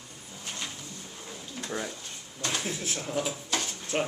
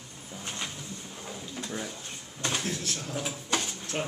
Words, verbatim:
Correct.